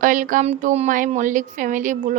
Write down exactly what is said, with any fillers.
Welcome to my Mallick family blog.